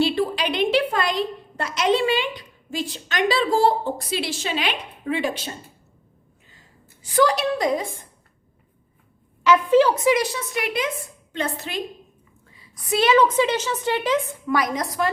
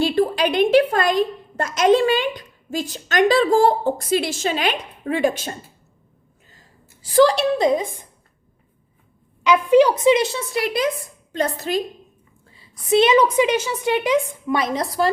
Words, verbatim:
need to identify the element which undergo oxidation and reduction. So in this, Fe oxidation state is plus three, Cl oxidation state is minus one,